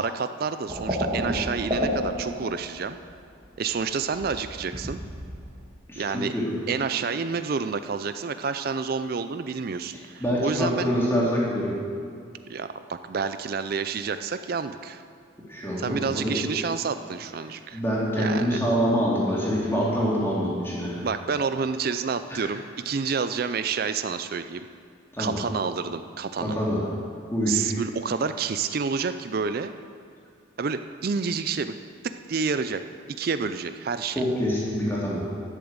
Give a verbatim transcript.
Harekatlarda sonuçta en aşağıya inene kadar çok uğraşacağım. E sonuçta sen de acıkacaksın. Yani en aşağıya inmek zorunda kalacaksın ve kaç tane zombi olduğunu bilmiyorsun. Belki o yüzden ben... Ya bak belkilerle yaşayacaksak yandık. Sen birazcık işini şansa attın şu ancak. Ben kendimi yani... sağlama aldım. Başka bir atlamadım olduğum için. Bak ben ormanın içerisine atlıyorum. İkinci alacağım eşyayı sana söyleyeyim. Tamam. Katana aldırdım. Katana. Katana. Böyle o kadar keskin olacak ki böyle. Ya böyle incecik şey böyle tık diye yarayacak. İkiye bölecek her şeyi. Çok keskin bir katana.